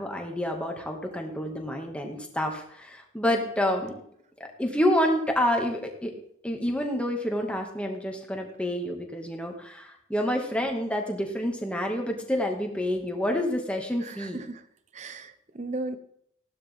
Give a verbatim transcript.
idea about how to control the mind and stuff. But um, if you want, uh, if, e- even though if you don't ask me, I'm just gonna pay you because you know you're my friend. That's a different scenario, but still, I'll be paying you. What is the session fee? No,